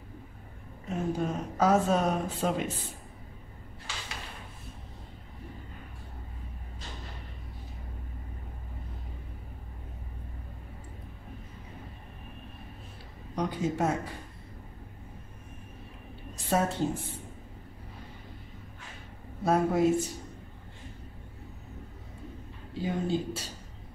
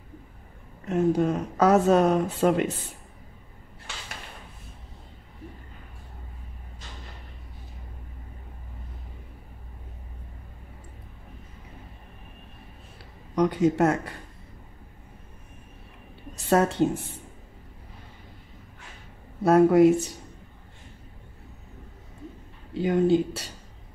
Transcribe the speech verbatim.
and uh, other service. Okay, back. Settings. Language. Unit.